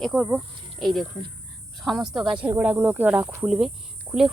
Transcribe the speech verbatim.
এ করব। এই দেখুন সমস্ত গাছের গোড়াগুলোকে ওরা খুলবে, খুলে